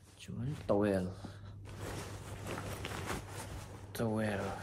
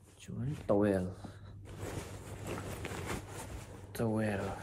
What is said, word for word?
Cuman towel. Towel.